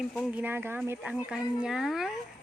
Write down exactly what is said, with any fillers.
pong ginagamit ang kanyang